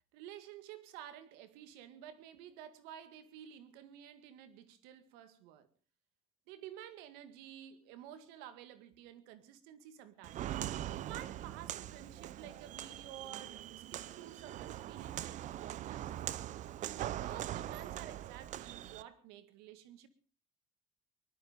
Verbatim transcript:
Relationships aren't efficient, but maybe that's why they feel inconvenient in a digital first world. They demand energy, emotional availability, and consistency sometimes. You can't pass a friendship like a video or skip through someone's feelings like a podcast. Those demands are exactly what make relationship